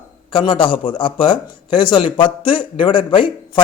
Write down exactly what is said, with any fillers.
Convert ஆக போகுது. அப்போ ஃபேஸ் வேல்யூ பத்து டிவைடட் பை ஃபைவ்